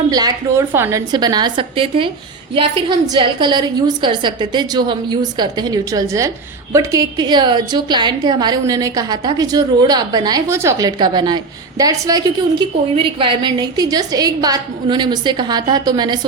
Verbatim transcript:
हम black road fondant से बना सकते थे या फिर हम जेल कलर यूज़ कर सकते थे जो हम यूज़ करते हैं न्यूट्रल जेल। बट केक जो क्लाइंट थे हमारे उन्होंने कहा था कि जो रोड आप बनाएं वो चॉकलेट का बनाएं। दैट्स वाई, क्योंकि उनकी कोई भी रिक्वायरमेंट नहीं थी, जस्ट एक बात उन्होंने मुझसे कहा था तो मैंने